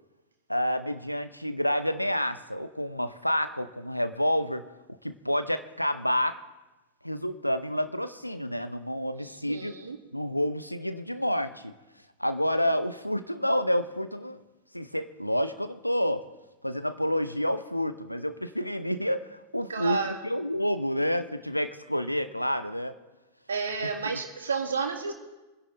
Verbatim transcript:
uh, mediante grave ameaça, ou com uma faca, ou com um revólver, o que pode acabar resultando em latrocínio, né? Num homicídio, num roubo seguido de morte. Agora, o furto não, né? O furto, sim, se, lógico, eu não estou fazendo apologia ao furto, mas eu preferiria o claro. furto que o roubo, né? Se eu tiver que escolher, claro, né? É, mas são zonas